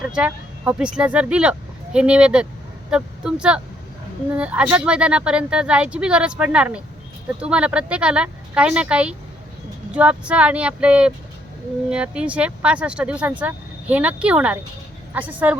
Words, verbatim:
कलेक्टरच्या ऑफिसला जर दिलं हे निवेदन तर तुमचं आझाद मैदानापर्यंत जायची बी गरज पडणार नाही. तर तुम्हाला प्रत्येकाला काही ना काही जॉबचं आणि आपले तीनशे पासष्ट दिवसांचं हे नक्की होणार आहे असं सर्व